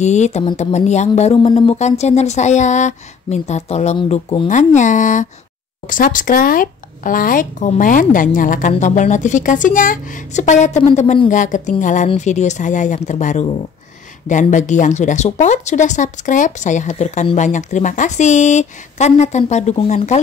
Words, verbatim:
Teman-teman yang baru menemukan channel saya, minta tolong dukungannya untuk subscribe, like, komen, dan nyalakan tombol notifikasinya supaya teman-teman gak ketinggalan video saya yang terbaru. Dan bagi yang sudah support, sudah subscribe, saya haturkan banyak terima kasih karena tanpa dukungan kalian